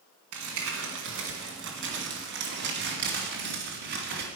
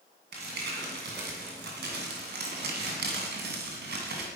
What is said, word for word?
(no speech)